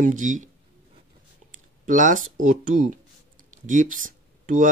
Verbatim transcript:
Mg plus O two gives